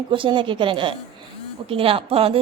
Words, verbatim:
Question தான் கேட்குறாங்க. ஓகேங்களா. அப்புறம் வந்து